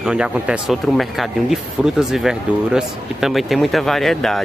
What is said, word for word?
onde acontece outro mercadinho de frutas e verduras e também tem muita variedade.